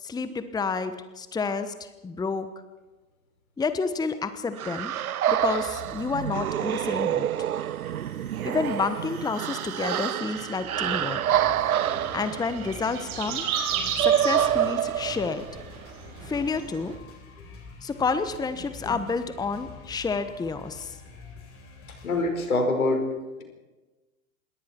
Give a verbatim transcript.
sleep deprived, stressed, broke, yet you still accept them because you are not in the same boat. Even bunking classes together feels like teamwork. And when results come, success feels shared. Failure too. So college friendships are built on shared chaos. Now let's talk about